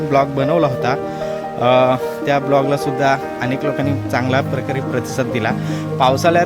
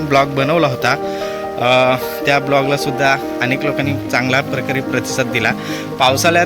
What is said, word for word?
Blog बनवला होता, त्या ब्लॉगला सुद्धा अनेक लोकांनी चांगल्या प्रकारे प्रतिसाद दिला. पावसाळ्यात